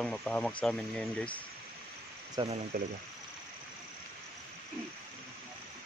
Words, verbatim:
mapahamak sa amin ngayon guys. Sana lang talaga.